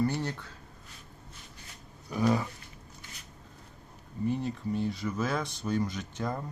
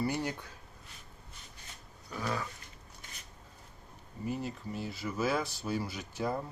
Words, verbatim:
Мінік. Мінік мій живе своїм життям.